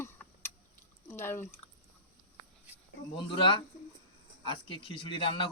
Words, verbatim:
বন্ধুরা আজকে খিচুড়ি রান্না